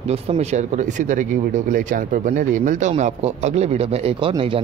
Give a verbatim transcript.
दोस्तों में शेयर करो। इसी तरह की वीडियो के लिए चैनल पर बने रहिए। मिलता हूँ मैं आपको अगले वीडियो में एक और नई जानकारी